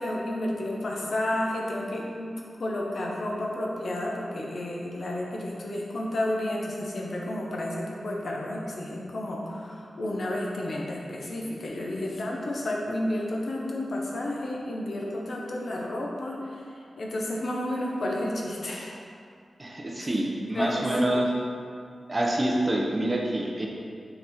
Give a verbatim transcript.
tengo que invertir en pasaje, tengo que colocar ropa apropiada porque eh, el área que yo estudié es contaduría, entonces siempre como para ese tipo de cargos exigen como una vestimenta específica. Yo dije, tanto, saco, invierto tanto en pasaje, invierto tanto en la ropa, entonces más o menos cuál es el chiste. Sí, más o menos así estoy. Mira que